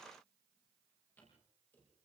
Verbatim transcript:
(no speech)